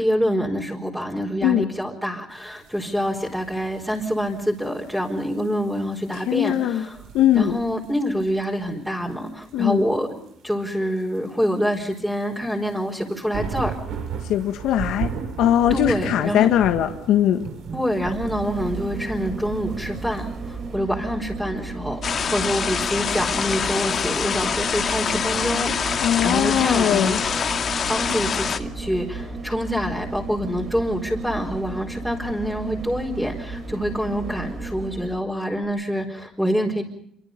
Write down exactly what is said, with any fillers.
毕业论文的时候吧，那个时候压力比较大，就需要写大概三四万字的这样的一个论文，然后去答辩。嗯，然后那个时候就压力很大嘛，然后我就是会有段时间看着电脑，我写不出来字儿，写不出来，哦，就是卡在那儿了。嗯，对，然后呢，我可能就会趁着中午吃饭或者晚上吃饭的时候，或者说我给自己奖励说我写一个小时可以开十分钟，然后这样帮助自己去撑下来，包括可能中午吃饭和晚上吃饭看的内容会多一点，就会更有感触，会觉得哇，真的是我一定可以